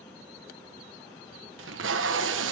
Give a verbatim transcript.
(no speech)